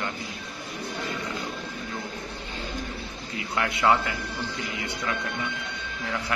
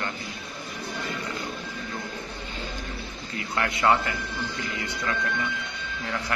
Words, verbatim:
जो उनकी ख्वाहिशात हैं उनके लिए इस तरह करना मेरा